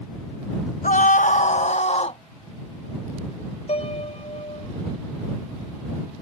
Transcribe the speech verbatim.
(no speech)